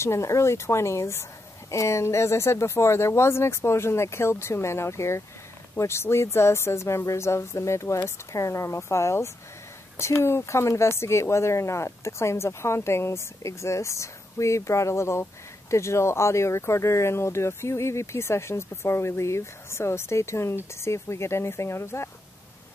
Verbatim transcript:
in the early twenties, and as I said before, there was an explosion that killed two men out here, which leads us, as members of the Midwest Paranormal Files, to come investigate whether or not the claims of hauntings exist. We brought a little digital audio recorder and we'll do a few E V P sessions before we leave, so stay tuned to see if we get anything out of that.